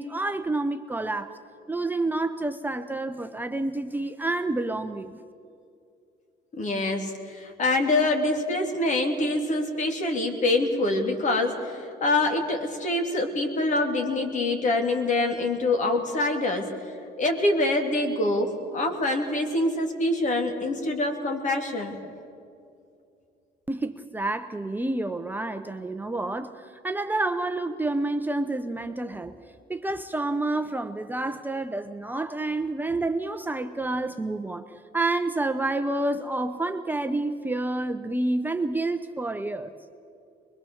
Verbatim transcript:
or economic collapse, losing not just shelter but identity and belonging. Yes, and uh, displacement is especially painful because uh, it strips people of dignity, turning them into outsiders everywhere they go, often facing suspicion instead of compassion. Exactly, you're right. And you know what? Another overlooked dimensions is mental health because trauma from disaster does not end when the new cycles move on, and survivors often carry fear, grief, and guilt for years.